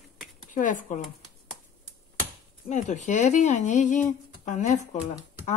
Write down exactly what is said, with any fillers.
πιο εύκολα. Με το χέρι ανοίγει πανεύκολα.